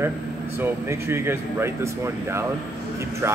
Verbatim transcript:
So make sure you guys write this one down, keep track.